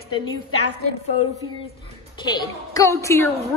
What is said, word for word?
The new Fast and Photo Furious. Okay, go to your room.